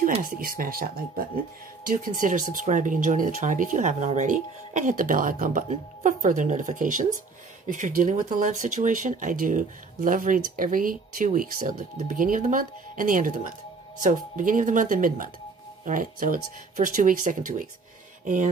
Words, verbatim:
do ask that you smash that like button. Do consider subscribing and joining the tribe if you haven't already, and hit the bell icon button for further notifications. If you're dealing with a love situation, I do love reads every two weeks, so the, the beginning of the month and the end of the month. So beginning of the month and mid-month. All right, so it's first two weeks, second two weeks. And